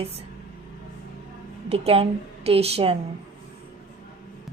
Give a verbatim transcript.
is decantation.